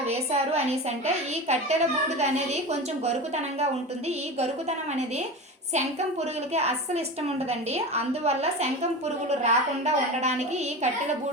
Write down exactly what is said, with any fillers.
వేశారు అనేసి అంటే ఈ కట్టెల బూడిద అనేది కొంచెం గరుకుతనంగా ఉంటుంది. ఈ గరుకుతనం అనేది శంఖం పురుగులకి అస్సలు ఇష్టం ఉండదండి. అందువల్ల శంఖం పురుగులు రాకుండా ఉండడానికి ఈ కట్టెల బూడిద